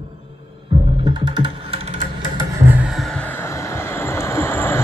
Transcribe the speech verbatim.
(no speech)